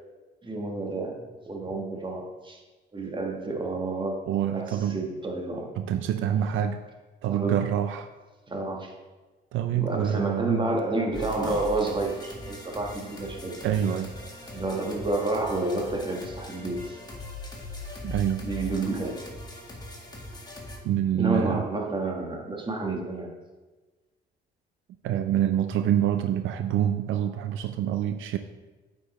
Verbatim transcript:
لماذا والعمر والانتقاد و- طب أحسن الطريقة. انت نسيت اهم حاجة. طب الجراح. اه طيب بس لما كان مع القديم بتاعهم بقى وهو صغير طبعا كده شوية ايوه لما نجيب جراح ويظبط يفتح البيت ايوه دي يقول كده من إنما مثلا بسمعها من زمان. آه، من المطربين برضو اللي بحبهم أوي، بحب صوتهم أوي، شيء